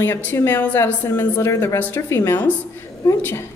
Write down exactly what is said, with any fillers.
We have two males out of Cinnamon's litter, the rest are females, aren't you?